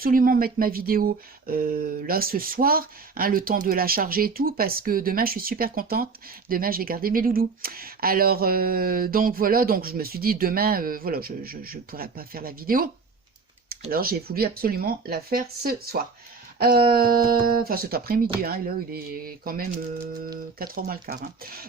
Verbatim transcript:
absolument mettre ma vidéo euh, là ce soir, hein, le temps de la charger et tout, parce que demain je suis super contente, demain je vais garder mes loulous. Alors euh, donc voilà, donc je me suis dit demain, euh, voilà, je ne pourrais pas faire la vidéo, alors j'ai voulu absolument la faire ce soir. Euh, enfin cet après-midi, hein, là il est quand même euh, quatre heures moins le quart. Hein.